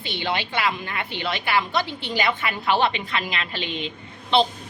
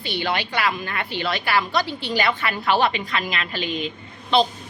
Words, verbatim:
สี่ร้อยกรัมนะคะสี่ร้อยกรัมก็จริงๆแล้วคันเขาอ่ะเป็นคันงานทะเลตก